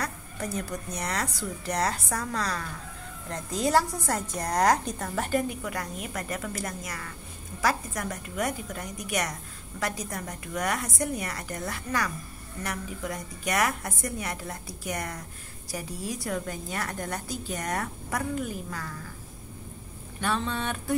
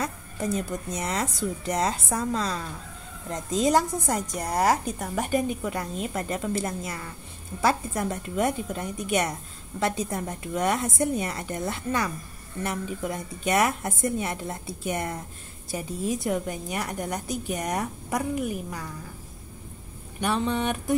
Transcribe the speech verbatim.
penyebutnya sudah sama. Berarti langsung saja ditambah dan dikurangi pada pembilangnya. empat ditambah dua dikurangi tiga. empat ditambah dua hasilnya adalah enam. enam dikurangi tiga hasilnya adalah tiga. Jadi jawabannya adalah tiga per lima. Nomor tujuh.